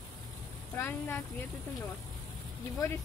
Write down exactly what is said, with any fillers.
Правильный ответ — это нос. Его